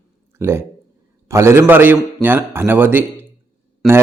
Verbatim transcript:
അല്ലേ? പലരും പറയും ഞാൻ അനവധി